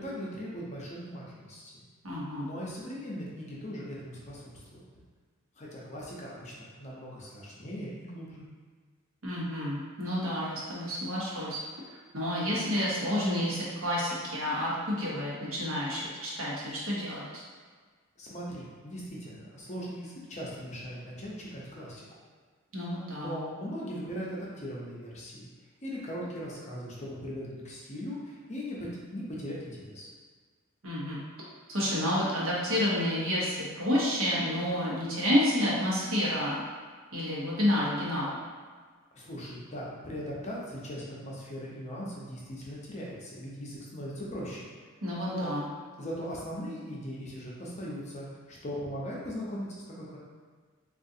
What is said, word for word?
которое требует большой внимательности. Ага. Но и современные книги тоже этому способствуют. Хотя классика обычно намного сложнее и глубже. Мгм. Ну да, я с тобой соглашусь. Но если сложный язык классики а, отпугивает начинающих читателей, что делать? Смотри, действительно, сложный язык часто мешает начать читать классику. Ну вот да. Но многие выбирают адаптированные версии или короткие рассказы, чтобы привыкнуть к стилю и не, пот- не потерять интерес. Мгм. Слушай, ну а вот адаптированные версии проще, но не теряется ли атмосфера или глубина оригинала? Слушай, да, при адаптации часть атмосферы и нюансов действительно теряется, ведь язык становится проще. Ну вот да. Зато основные идеи и сюжет остаются, что помогает познакомиться с КГК.